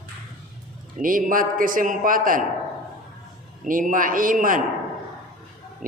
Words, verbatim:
nikmat kesempatan, nikmat iman,